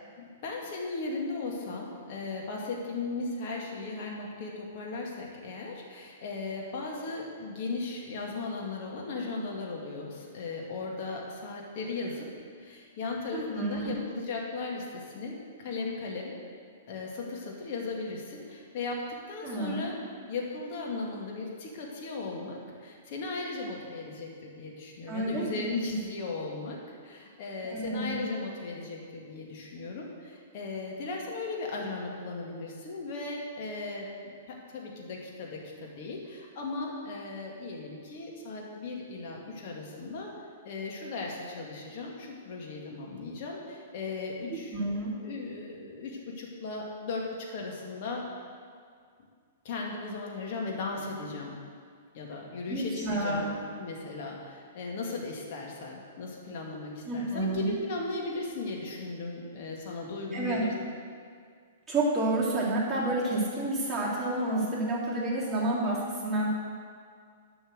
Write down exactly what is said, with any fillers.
Ben senin yerinde olsam, eee, bahsettiğimiz her şeyi her noktaya toparlarsak eğer, eee, bazı geniş yazma alanları olan ajandalar oluyor. S eee, orada saatleri yazıp yan Hı tarafına da hı. yapılacaklar listesini kalem kalem, eee, satır satır yazabilirsin ve yaptıktan sonra Tamam. yapıldı anlamında bir tik atıyor olmak seni ayrıca motive edecektir diye düşünüyorum ya da Öyle üzerini mi? çiziyor olmak, eee, seni ayrıca Hıı. motive edecektir diye düşünüyorum. Eee, dilersen öyle bir ajanda kullanabilirsin ve, eee, ta tabii ki dakika dakika değil ama, eee, diyelim ki saat bir ila üç arasında, eee, şu dersi çalışacağım, şu projeyi tamamlayacağım. Eee, Hı üç hı. ü üç buçukla dört buçuk arasında kendime zaman vereceğim ve dans edeceğim ya da Ne yürüyüşe çıkacağım güzel. mesela. Eee, nasıl istersen, nasıl planlamak Hı istersen gibi hı. planlayabilirsin diye düşündüm. Eee, sana da uygun Evet. gelirse. Çok doğru söyledin. Hatta böyle keskin bir saatin olmaması da bir noktada beni zaman baskısından